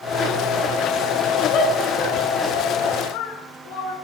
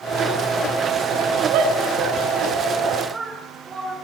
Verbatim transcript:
(no speech)